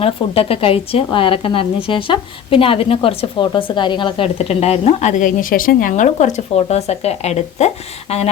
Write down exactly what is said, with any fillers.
ഞങ്ങൾ ഫുഡൊക്കെ കഴിച്ച് വയറൊക്കെ നിറഞ്ഞ ശേഷം പിന്നെ അതിന് കുറച്ച് ഫോട്ടോസ് കാര്യങ്ങളൊക്കെ എടുത്തിട്ടുണ്ടായിരുന്നു. അത് കഴിഞ്ഞ ശേഷം ഞങ്ങളും കുറച്ച് ഫോട്ടോസൊക്കെ എടുത്ത് അങ്ങനെ